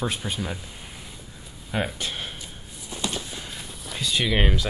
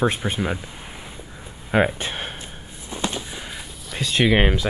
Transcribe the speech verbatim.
first person mode. Alright. P S two games.